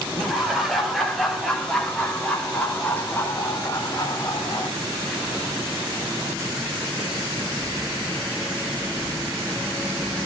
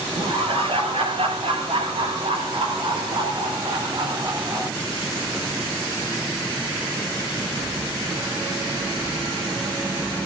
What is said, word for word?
(no speech)